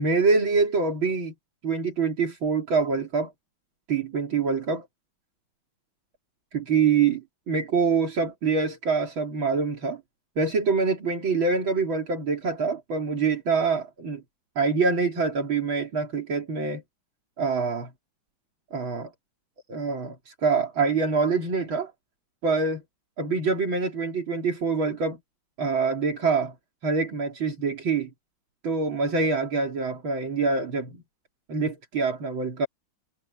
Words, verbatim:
मेरे लिए तो अभी ट्वेंटी ट्वेंटी फोर का world cup, T twenty world cup, क्योंकि मेरे को सब प्लेयर्स का सब मालूम था। वैसे तो मैंने ट्वेंटी इलेवन का भी वर्ल्ड कप देखा था, पर मुझे इतना आइडिया नहीं था तभी मैं इतना क्रिकेट में आ, आ, आ, इसका आइडिया नॉलेज नहीं था। पर अभी जब भी मैंने twenty twenty four world cup देखा, हर एक मैचेस देखी, तो मज़ा ही आ गया जब अपना इंडिया जब लिफ्ट किया अपना वर्ल्ड कप।